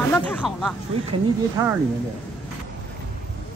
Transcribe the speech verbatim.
啊，那太好了。所以肯定碟片里面的。